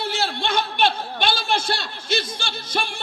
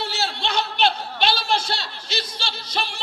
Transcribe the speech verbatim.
মোহাম্মত, ভালোবাসা, ইজ্জত, সম্মান